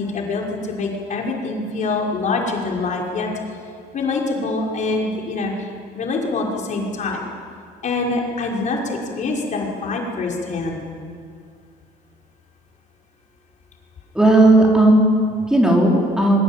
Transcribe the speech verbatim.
ability to make everything feel larger than life, yet relatable and you know relatable at the same time. And I'd love to experience that vibe firsthand. Well, um, you know, um,